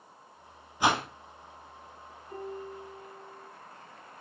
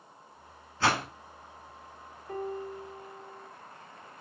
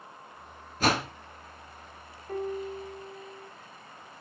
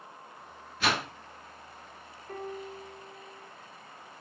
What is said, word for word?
(no speech)